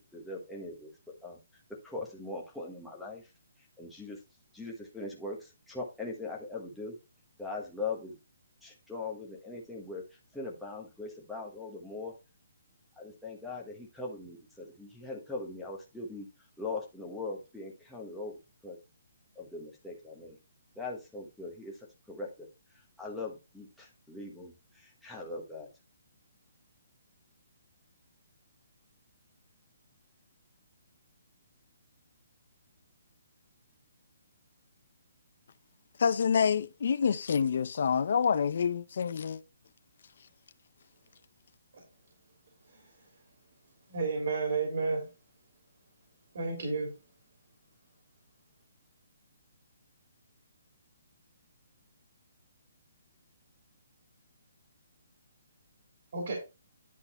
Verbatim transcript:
deserve any of this, but um, the cross is more important in my life, and Jesus, Jesus' finished works trump anything I could ever do. God's love is stronger than anything. Where sin abounds, grace abounds all the more. I just thank God that he covered me, because if he hadn't covered me, I would still be lost in the world, being counted over because of the mistakes I made. God is so good. He is such a corrector. I love you. Believe him. I love God. Cousin Nate, you can sing your song. I want to hear you sing your Amen, amen. Thank you. Okay.